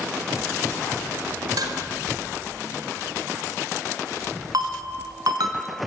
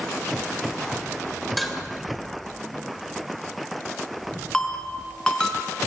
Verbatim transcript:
(no speech)